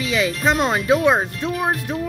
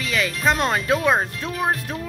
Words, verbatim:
Come on, doors, doors, doors.